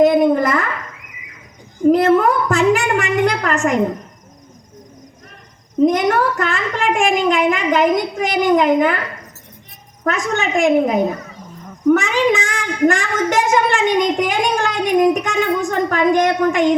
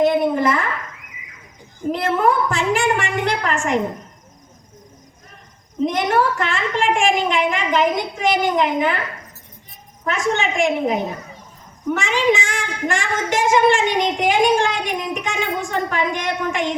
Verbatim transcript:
ట్రైనింగ్లో మేము పన్నెండు మందిమే పాస్ అయినాం. నేను కాన్పుల ట్రైనింగ్ అయినా, గైనిక్ ట్రైనింగ్ అయినా, పశువుల ట్రైనింగ్ అయినా. మరి నా నా ఉద్దేశంలో నేను ఈ ట్రైనింగ్లో నేను ఇంటికన్నా కూర్చొని పని చేయకుండా